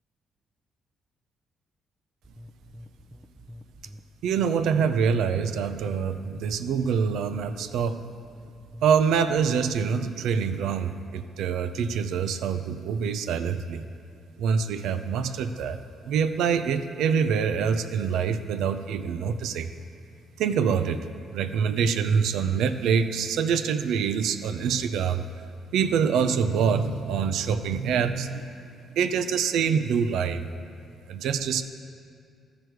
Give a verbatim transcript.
You know what I have realized after this Google uh, Maps talk? A map is just, you know, the training ground. It uh, teaches us how to obey silently. Once we have mastered that, we apply it everywhere else in life without even noticing. Think about it. Recommendations on Netflix, suggested reels on Instagram, people also bought on shopping apps. It is the same blue line, just as